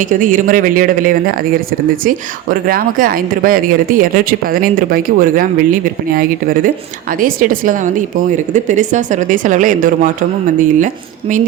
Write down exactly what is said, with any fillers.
இன்றைக்கி வந்து இருமுறை வெள்ளியோட விலை வந்து அதிகரிச்சிருந்துச்சு. ஒரு கிராமுக்கு ஐந்து ரூபாய் அதிகரித்து இரநூற்றி பதினைந்து ரூபாய்க்கு ஒரு கிராம் வெள்ளி விற்பனை ஆகிட்டு வருது. அதே ஸ்டேட்டஸில் தான் வந்து இப்போவும் இருக்குது. பெருசாக சர்வதேச அளவில் எந்த ஒரு மாற்றமும் வந்து இல்லை.